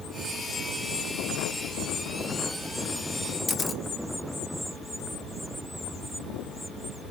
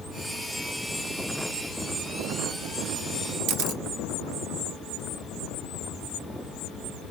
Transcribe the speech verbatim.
(no speech)